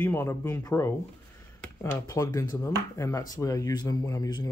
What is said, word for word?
on a Boom Pro uh, plugged into them, and that's the way I use them when I'm using